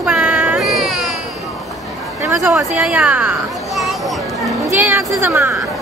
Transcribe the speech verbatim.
吧，有没有说我是丫丫？你今天要吃什么？